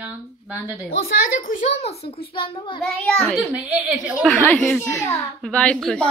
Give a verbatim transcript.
Bende de yok. O sadece kuş olmasın. Kuş bende var. Ben ya. Öldürme. E, Efe. O şey ya. Baykuş.